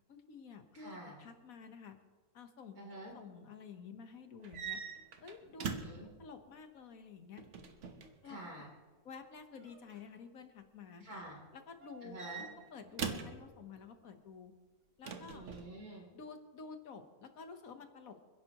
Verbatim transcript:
บางทีอะเพื่อนอะทักมาน่ะค่ะ อ่า ส่ง อะฮะ ส่งอะไรอย่างงี้มาให้ดู อย่างเงี้ย "เฮ้ย ดูสิ อือฮึ ตลกมากเลย" อะไรอย่างเงี้ย เราค่ก็ะ แว็บแรกคือดีใจนะคะที่เพื่อนทักมา ค่ะ แล้วก็ดู อะฮะ ก็เปิดดูนะคะที่เขาส่งมา เราก็เปิดดู แล้วก็อืม ดู ดูจบ แล้วก็รู้สึกว่ามันตลก